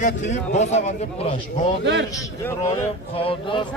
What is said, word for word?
Tip bosaman deb qurash. Botir, Ibrohim, Qodir